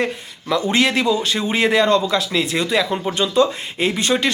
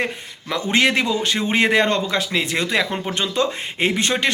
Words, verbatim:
উড়িয়ে দিব সে উড়িয়ে দেওয়ার অবকাশ নেই, যেহেতু এখন পর্যন্ত এই বিষয়টির